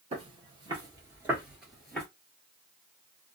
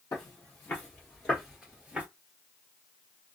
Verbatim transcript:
(no speech)